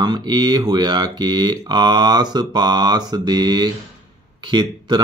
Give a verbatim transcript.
ਨਾਮ ਇਹ ਹੋਇਆ ਕਿ ਆਸ ਪਾਸ ਦੇ ਖੇਤਰਾਂ